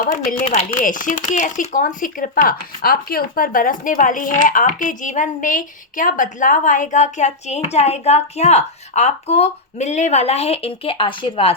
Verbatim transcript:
Power मिलने वाली है। शिव की ऐसी कौन सी कृपा आपके ऊपर बरसने वाली है? आपके जीवन में क्या बदलाव आएगा, क्या चेंज आएगा, क्या आपको मिलने वाला है इनके आशीर्वाद